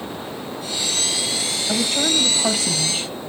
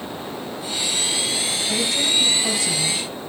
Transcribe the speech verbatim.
A return to the parsonage